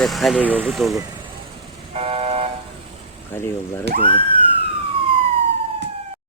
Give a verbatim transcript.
Kale yolu dolu. Kale yolları dolu.